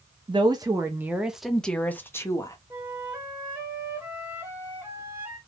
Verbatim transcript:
those who are nearest and dearest to us.